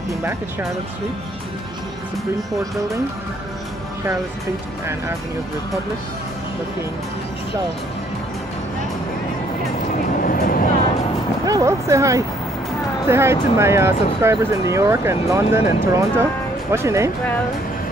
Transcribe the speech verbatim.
Looking back at Charlotte Street, Supreme Court Building, Charlotte Street and Avenue of the Republic, looking south. Oh well, say hi. Hi. Say hi to my uh, subscribers in New York and London and Toronto. What's your name? Well.